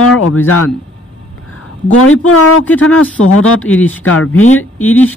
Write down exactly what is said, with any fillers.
অভিযান গৰিপুৰ আৰক্ষী থানা চৌহদত ই ৰিক্সাৰ ভিৰ ই